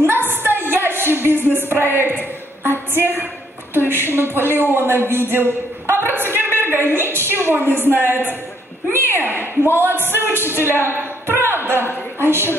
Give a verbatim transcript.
Настоящий бизнес-проект от тех, кто еще Наполеона видел, а про Цукерберга ничего не знает. Не, молодцы учителя, правда. А еще